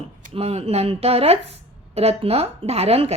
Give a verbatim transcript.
मग नंतरच रत्न धारण करायचे.